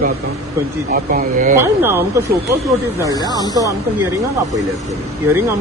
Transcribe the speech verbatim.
काय ना आमकां शोकॉज नोटीस धाडल्या आमकां आमकां हियरिंगाक आपयल्यात हियरिंग